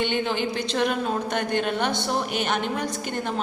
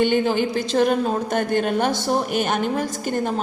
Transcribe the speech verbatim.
ಇಲ್ಲಿ ಈ ಪಿಕ್ಚರ್ ನೋಡ್ತಾ ಇದ್ದೀರಲ್ಲ, ಸೊ ಈ ಅನಿಮಲ್ ಸ್ಕಿನ್ ಇಂದ